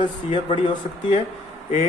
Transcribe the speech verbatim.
CF बड़ी हो सकती है, ए